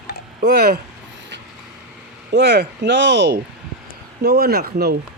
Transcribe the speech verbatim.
Weh. Weh, no. No anak, no.